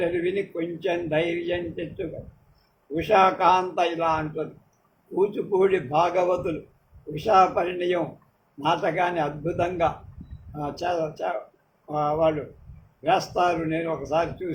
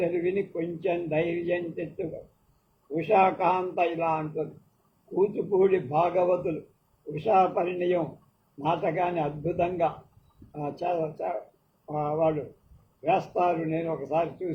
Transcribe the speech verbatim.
విని కొంచెం ధైర్యం తెచ్చుక. ఉషాకాంత ఇలా అంటుంది, కూచిపూడి భాగవతులు ఉషా పరిణయం నాటకాన్ని అద్భుతంగా వాళ్ళు వేస్తారు. నేను ఒకసారి చూసి